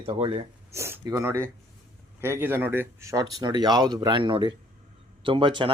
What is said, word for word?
ತಗೊಳ್ಳಿ. ಈಗ ನೋಡಿ ಹೇಗಿದೆ ನೋಡಿ ಶಾರ್ಟ್ಸ್ ನೋಡಿ, ಯಾವುದು ಬ್ರ್ಯಾಂಡ್ ನೋಡಿ, ತುಂಬ ಚೆನ್ನಾಗಿ